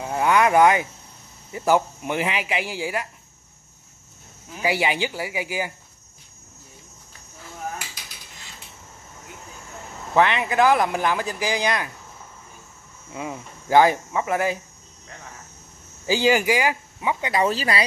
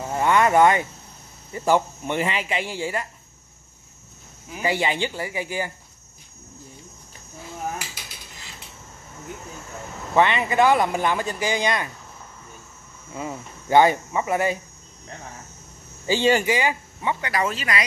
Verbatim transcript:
Đó rồi. Tiếp tục mười hai cây như vậy đó. Ừ. Cây dài nhất là cái cây kia. Khoan, cái đó là mình làm ở trên kia nha. Ừ. Rồi móc lại đi. Y như thằng kia, móc cái đầu dưới này.